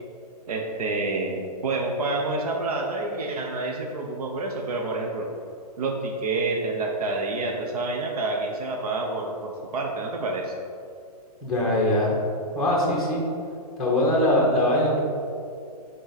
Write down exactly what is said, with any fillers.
este, podemos pagar con esa plata y que ya nadie se preocupa por eso, pero por ejemplo, los tiquetes, la estadía, toda esa vaina, cada quien se la paga por, por su parte, ¿no te parece? Ya, ya. Ah, sí, sí. Está buena la, la vaina.